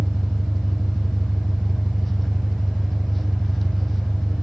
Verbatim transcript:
(no speech)